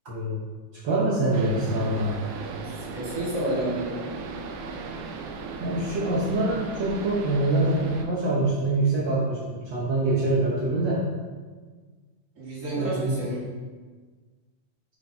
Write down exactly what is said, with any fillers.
Çıkar mı sence bir sınavdan? Kesin soracağım. Yani şu aslında çok korkmadım. Zaten kaç almıştım? En yüksek atmıştım. Çantan geçerim her türlü de. Vizyon kaçtı Yani senin?